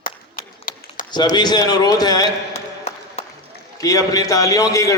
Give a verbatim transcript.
सभी से अनुरोध है कि अपनी तालियों की